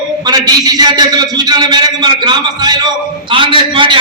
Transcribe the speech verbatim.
మన డిసిసి అధ్యక్షుల సూచనల మేరకు మన గ్రామ స్థాయిలో కాంగ్రెస్ పార్టీ